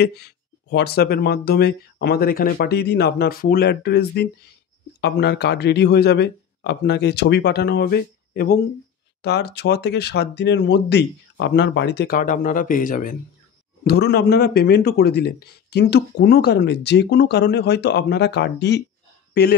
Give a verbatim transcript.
হোয়াটসঅ্যাপের মাধ্যমে আমাদের এখানে পাঠিয়ে দিন, আপনার ফুল অ্যাড্রেস দিন, আপনার কার্ড রেডি হয়ে যাবে, আপনাকে ছবি পাঠানো হবে এবং তার ছ থেকে সাত দিনের মধ্যেই আপনার বাড়িতে কার্ড আপনারা পেয়ে যাবেন। ধরুন আপনারা পেমেন্টও করে দিলেন, কিন্তু কোনো কারণে যে কোনো কারণে হয়তো আপনারা কার্ডটি পেলেন